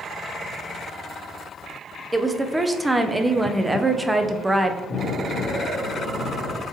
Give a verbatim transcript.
It was the first time anyone had ever tried to bribe